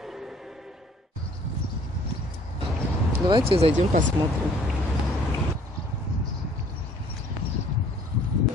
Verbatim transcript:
Давайте зайдем посмотрим.